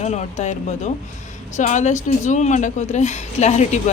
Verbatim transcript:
ನೋಡ್ತಾ ಇರ್ಬೋದು. ಸೊ ಆದಷ್ಟು ಝೂಮ್ ಮಾಡೋಕ್ಕೆ ಹೋದರೆ ಕ್ಲಾರಿಟಿ ಬ